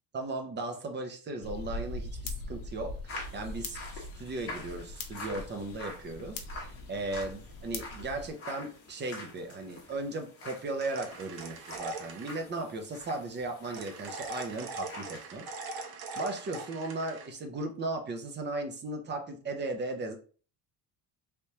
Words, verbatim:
Tamam, dansa barıştırırız. Ondan yana hiçbir sıkıntı yok. Yani biz stüdyoya giriyoruz. Stüdyo ortamında yapıyoruz. Ee, hani gerçekten şey gibi hani önce kopyalayarak öğreniyorsun zaten. Millet ne yapıyorsa sadece yapman gereken şey aynılarını taklit etmek. Başlıyorsun onlar işte grup ne yapıyorsa sen aynısını taklit ede ede ede